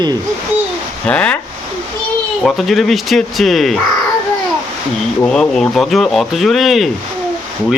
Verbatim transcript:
হ্যাঁ কত জোরে বৃষ্টি হচ্ছে? অত জোরে?